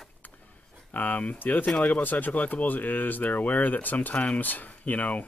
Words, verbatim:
Um, the other thing I like about Sideshow Collectibles is they're aware that sometimes, you know,